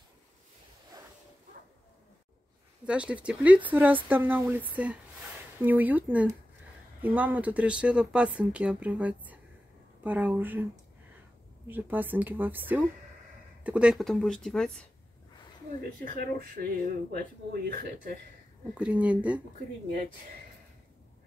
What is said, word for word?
Зашли в теплицу, раз там на улице неуютно. И мама тут решила пасынки обрывать. Пора уже. Уже пасынки вовсю. Ты куда их потом будешь девать? Ну, если хорошие, возьму их это... Укоренять, да? Укоренять.